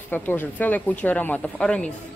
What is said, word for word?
Тоже целая куча ароматов. Арамис.